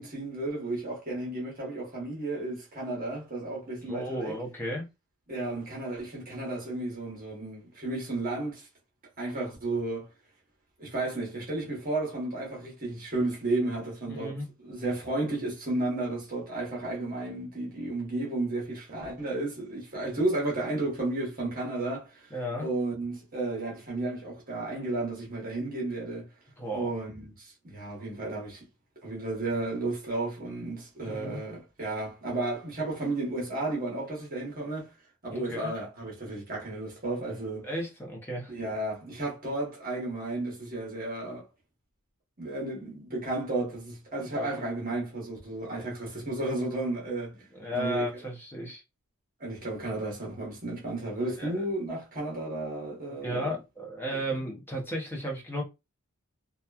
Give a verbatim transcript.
ziehen würde, wo ich auch gerne hingehen möchte, habe ich auch Familie, ist Kanada. Das ist auch ein bisschen weiter Oh, weg. okay. Ja, und Kanada, ich finde Kanada ist irgendwie so, ein- so ein, für mich so ein Land, einfach so, ich weiß nicht, da stelle ich mir vor, dass man dort einfach richtig schönes Leben hat, dass man dort Mhm. sehr freundlich ist zueinander, dass dort einfach allgemein die, die Umgebung sehr viel strahlender ist. Ich, also so ist einfach der Eindruck von mir von Kanada. Ja. Und äh, ja, die Familie hat mich auch da eingeladen, dass ich mal da hingehen werde. Boah. Und ja, auf jeden Fall, da habe ich auf jeden Fall sehr Lust drauf. Und Mhm. äh, ja, aber ich habe auch Familie in den U S A, die wollen auch, dass ich da hinkomme. Aber Okay. U S A habe ich tatsächlich gar keine Lust drauf. Also Echt? Okay. ja, ich habe dort allgemein, das ist ja sehr äh, bekannt dort, das ist, also ich habe einfach allgemein vor so, so Alltagsrassismus oder so drin äh, in Ja, Amerika. verstehe ich. Und ich glaube, Kanada ist noch mal ein bisschen entspannter. Würdest du Äh, nach Kanada da? Äh, Ja, ähm, tatsächlich habe ich genug.